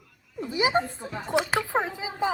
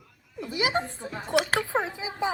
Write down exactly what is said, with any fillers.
Yes! Close to perfect.